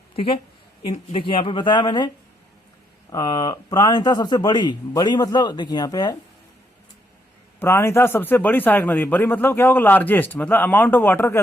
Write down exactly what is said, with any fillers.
ठीक है, इन देखिए यहाँ पे बताया मैंने प्राणहिता सबसे बड़ी, बड़ी मतलब देखिए यहाँ पे है प्राणहिता सबसे बड़ी सहायक नदी, बड़ी मतलब क्या होगा लार्जेस्ट, मतलब अमाउंट ऑफ वाटर